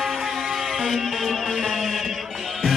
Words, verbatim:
(no speech)